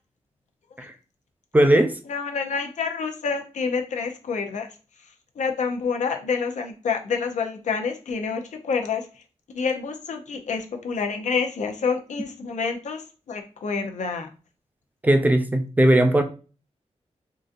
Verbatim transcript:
¿Cuál es? No, la gaita rusa tiene tres cuerdas. La tambora de los, de los Balcanes tiene ocho cuerdas y el buzuki es popular en Grecia. Son instrumentos de cuerda. Qué triste. Deberían por...